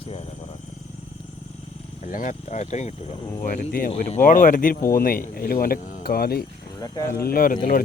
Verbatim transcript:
ഒരുപാട് വരുതിയിൽ പോകുന്നേ അതിൽ ഓൻ്റെ കാല് നല്ല